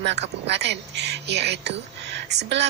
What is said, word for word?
lima kabupaten, yaitu sebelah